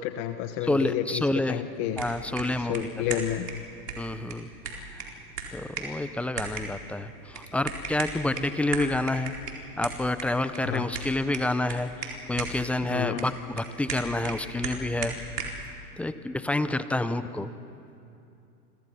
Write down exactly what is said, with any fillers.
के टाइम पर सोले सोले हाँ सोले मूवी हम्म तो वो एक अलग आनंद आता है। और क्या है कि बर्थडे के लिए भी गाना है, आप ट्रैवल कर रहे हैं उसके लिए भी गाना है, कोई ओकेज़न है भक, भक्ति करना है उसके लिए भी है, तो एक डिफ़ाइन करता है मूड को।